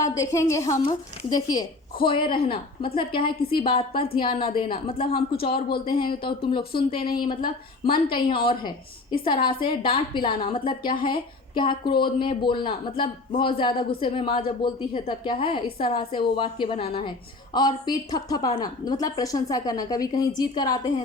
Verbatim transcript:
आप देखेंगे हम, देखिए खोए रहना मतलब क्या है, किसी बात पर ध्यान ना देना, मतलब हम कुछ और बोलते हैं तो तुम लोग सुनते नहीं, मतलब मन कहीं और है। इस तरह से डांट पिलाना मतलब क्या है, क्या है क्रोध में बोलना, मतलब बहुत ज़्यादा गुस्से में माँ जब बोलती है तब क्या है, इस तरह से वो वाक्य बनाना है। और पीठ थपथपाना मतलब प्रशंसा करना, कभी कहीं जीत कर आते हैं